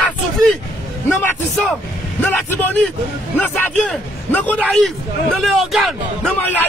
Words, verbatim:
a souffert dans Matissan, dans la Tibonite, dans Savien, dans Gonaïve, dans Léogane, dans Maya